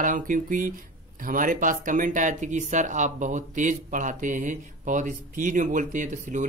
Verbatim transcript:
रहा हूँ क्योंकि हमारे पास कमेंट आया था कि सर आप बहुत तेज पढ़ाते हैं, बहुत स्पीड में बोलते हैं तो स्लोली